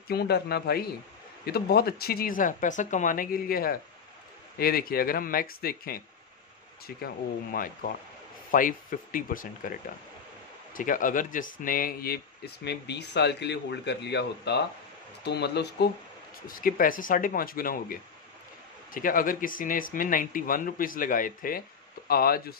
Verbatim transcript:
क्यों डरना भाई, ये तो बहुत अच्छी चीज़ है, पैसा कमाने के लिए है। ये देखिए अगर हम मैक्स देखें, ठीक है, oh my God five fifty percent का रिटर्न, ठीक है। अगर जिसने ये इसमें बीस साल के लिए होल्ड कर लिया होता तो मतलब उसको उसके पैसे साढ़े पाँच गुना हो गए, ठीक है। अगर किसी ने इसमें नाइन्टी वन रुपीज़ लगाए थे तो आज उस